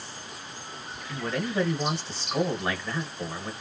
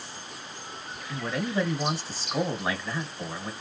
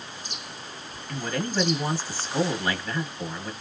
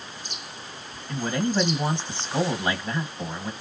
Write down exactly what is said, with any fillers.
And what anybody wants to scold like that for? What